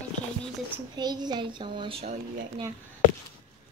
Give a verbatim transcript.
Okay, these are two pages I don't want to show you right now.